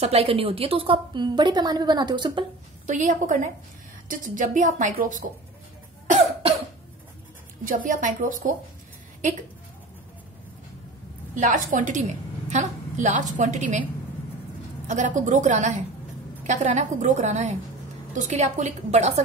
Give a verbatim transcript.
Supply करनी होती है, तो उसको आप बड़े पैमाने पे बनाते हो, सिंपल। तो ये आपको करना है। जब भी आप माइक्रोब्स को जब भी आप माइक्रोब्स को एक लार्ज क्वांटिटी में, है ना, लार्ज क्वांटिटी में अगर आपको ग्रो कराना है, क्या कराना है, आपको ग्रो कराना है, तो उसके लिए आपको एक बड़ा सा